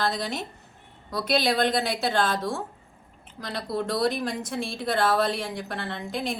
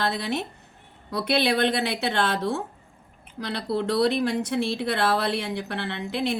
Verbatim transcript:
కాదు కానీ ఒకే లెవెల్గానైతే రాదు. మనకు డోరీ మంచిగా నీట్గా రావాలి అని చెప్పానంటే నేను